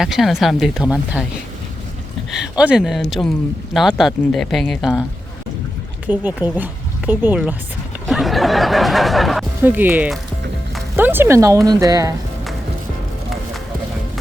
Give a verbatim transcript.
낚시하는 사람들이 더 많다. 어제는 좀 나왔다 하던데 뱅에가. 보고 보고 보고 올라왔어. 저기 던지면 나오는데